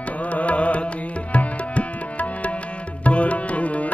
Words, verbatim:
Bhagi Gurpurab